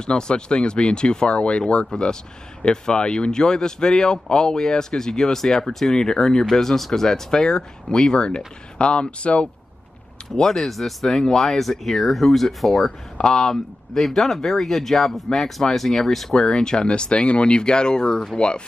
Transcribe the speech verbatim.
There's no such thing as being too far away to work with us. If uh, you enjoy this video, all we ask is you give us the opportunity to earn your business, because that's fair, and we've earned it. Um, so, what is this thing? Why is it here? Who's it for? Um, they've done a very good job of maximizing every square inch on this thing, and when you've got over, what,